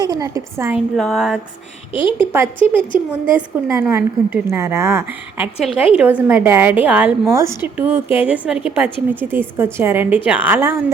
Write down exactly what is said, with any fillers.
నా tips and vlogs. ఏంటి పచ్చిమిర్చి ముందేసుకున్నాను అనుకుంటున్నారా? యాక్చువల్గా ఈరోజు మా డాడీ ఆల్మోస్ట్ టూ కేజెస్ వరకు పచ్చిమిర్చి తీసుకొచ్చారండి. చాలా ఉంది